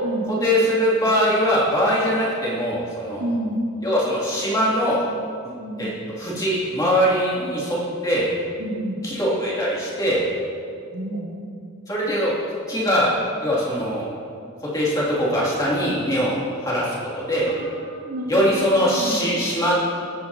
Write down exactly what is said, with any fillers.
固定する場合は場合じゃなくてもその、うん、要はその島の、えっと、縁周りに沿って木を植えたりして、それで木が要はその固定したところから下に根を張らすことでよりその島